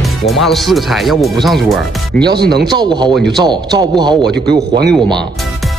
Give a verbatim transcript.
我妈都四个菜，要不我不上桌。你要是能照顾好我，你就照；照顾不好我就给我还给我妈。